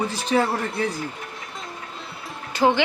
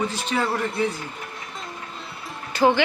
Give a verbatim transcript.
পঁচিশ টাকা করে কেজি ঠকে